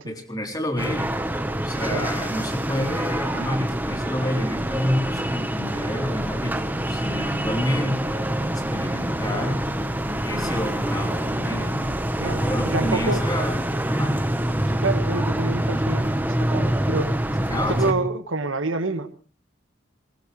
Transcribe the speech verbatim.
de exponerse a lo bello. O sea, no se puede no, exponerse a lo bello, no es una persona que pues, actualmente experimentar ese ordenado, pero lo que a mí está Algo como la vida misma.